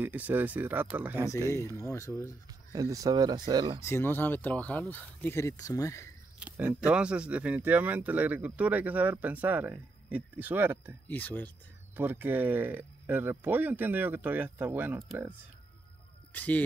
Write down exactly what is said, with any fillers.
Y se deshidrata la gente. Ah, sí, no, eso es... Es de saber hacerla. Si no sabe trabajarlos, ligerito se muere. Entonces, definitivamente la agricultura hay que saber pensar, eh, y, y suerte. Y suerte. Porque el repollo entiendo yo que todavía está bueno el precio. Sí.